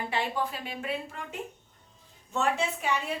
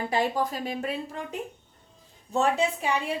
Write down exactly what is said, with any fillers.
type of a membrane protein. What does carrier